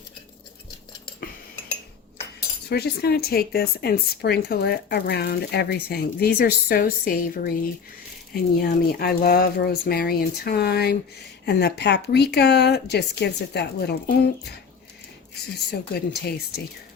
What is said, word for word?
So we're just going to take this and sprinkle it around everything. These are so savory and yummy. I love rosemary and thyme, and the paprika just gives it that little oomph. These are so good and tasty.